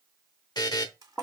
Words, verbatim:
(no speech)